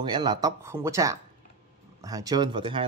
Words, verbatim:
có nghĩa là tóc không có chạm hàng trơn, và thứ hai